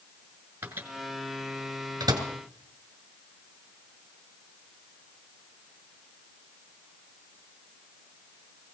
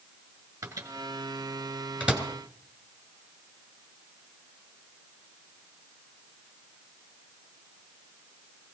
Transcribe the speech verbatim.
(no speech)